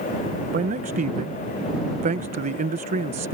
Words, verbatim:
By next evening, thanks to the industry and